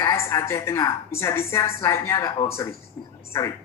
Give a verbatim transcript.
P K S Aceh Tengah. Bisa di-share slide-nya, oh sorry, sorry.